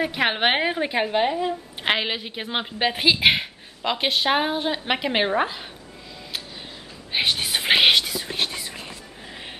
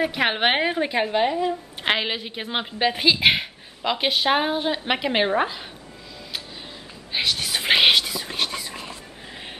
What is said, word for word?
Le calvaire, le calvaire. Hey, là, j'ai quasiment plus de batterie. Faut que je charge ma caméra. Je t'ai soufflé, je t'ai soufflé, je t'ai soufflé.